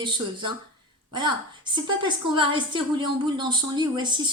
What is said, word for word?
des choses, hein. Voilà, c'est pas parce qu'on va rester roulé en boule dans son lit ou assis